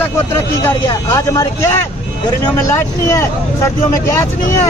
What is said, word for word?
को तरक्की कर गया। आज हमारे क्या है, गर्मियों में लाइट नहीं है, सर्दियों में गैस नहीं है।